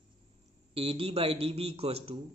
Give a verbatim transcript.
A D by D B equals to